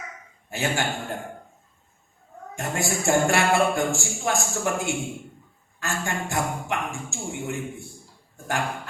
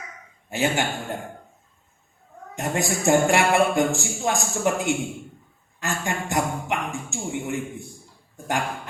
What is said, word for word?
Bayangkan saudara, damai sejahtera kalau dalam situasi seperti ini akan gampang dicuri oleh iblis. Tetapi